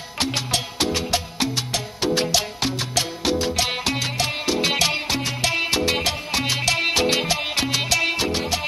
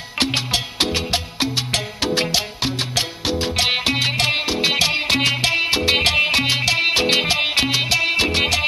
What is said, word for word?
(no speech)